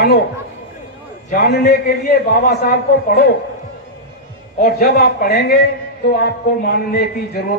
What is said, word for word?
जानो, जानने के लिए बाबा साहब को पढ़ो, और जब आप पढ़ेंगे तो आपको मानने की जरूरत